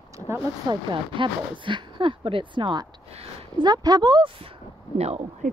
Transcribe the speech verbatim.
That looks like uh, pebbles, but it's not. Is that pebbles? No.